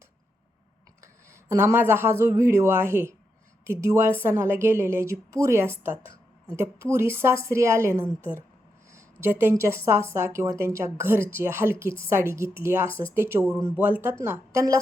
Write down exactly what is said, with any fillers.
आणि माझा हा जो व्हिडिओ आहे ती दिवाळ सणाला गेलेल्या जी पुरी असतात आणि त्या पुरी सासरी आल्यानंतर ज्या त्यांच्या सासा किंवा त्यांच्या घरचे हलकीच साडी घेतली असंच त्याच्यावरून बोलतात ना, त्यांना